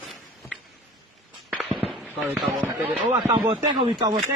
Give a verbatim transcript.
Tao tao cái oh tao bớt tao không bị tao bớt